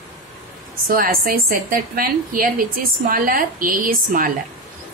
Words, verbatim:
So as I said that one, here which is smaller? A is smaller.